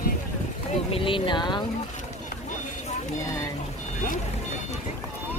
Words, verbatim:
bumili ng yan